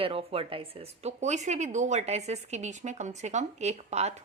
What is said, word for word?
Pair of vertices. तो कोई से भी दो वर्टाइसेस के बीच में कम से कम एक पाथ